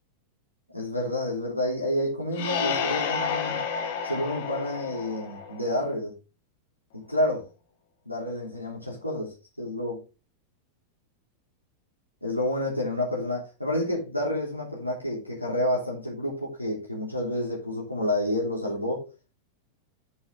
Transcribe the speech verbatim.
Es verdad, es verdad. Ahí, ahí hay comiendo, me estuve con, estuve con un pana de, de Darrell. Y claro, Darrell le enseña muchas cosas. Esto es lo, es lo bueno de tener una persona. Me parece que Darrell es una persona que, que carrea bastante el grupo, que, que muchas veces se puso como la diez, lo salvó.